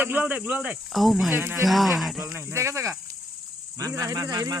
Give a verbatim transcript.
Oh my god.